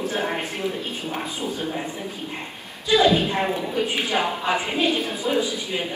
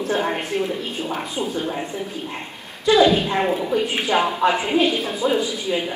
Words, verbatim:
这 R S U 的一体化数字孪生平台。这个平台我们会聚焦啊全面节省所有实习员的